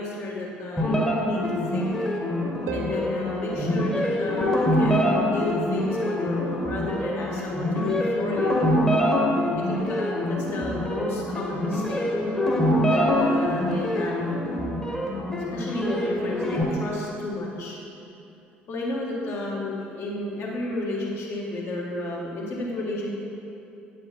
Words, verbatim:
sure that uh, you don't need to think, and then uh, make sure that uh, you can do things on your own rather than have someone to do it for you. I think uh, that's the most common mistake that uh, they have, especially when they, for example, trust too much. Well, I know that um, in every relationship, whether um, intimate relationship